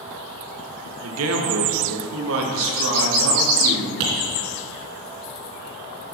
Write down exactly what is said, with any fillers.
The gamblers, whom I describe not a few,